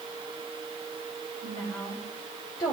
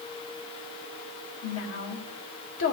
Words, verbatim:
Now